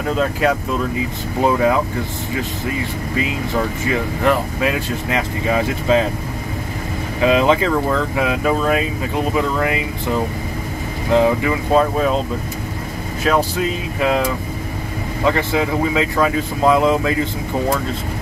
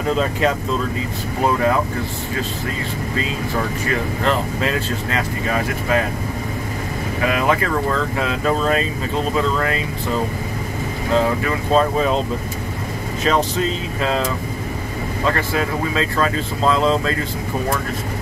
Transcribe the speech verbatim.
I know that cap filter needs blowed out because just these beans are just, oh man, it's just nasty, guys. It's bad. Uh, like everywhere, uh, no rain, like a little bit of rain, so uh, doing quite well, but shall see. Uh, like I said, we may try and do some milo, may do some corn, just